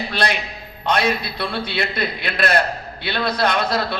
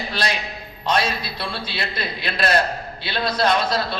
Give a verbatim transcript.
line ஆயிரத்தி தொண்ணூத்தி எட்டு என்ற இலவச அவசர